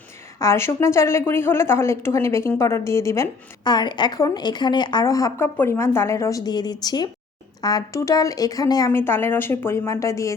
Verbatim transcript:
আর শুকনো চালের গুঁড়ি হলে তাহলে একটুখানি বেকিং পাউডার দিয়ে দিবেন। আর এখন এখানে আরও হাফ কাপ পরিমাণ তালের রস দিয়ে দিচ্ছি। আর টোটাল এখানে আমি তালের রসের পরিমাণটা দিয়ে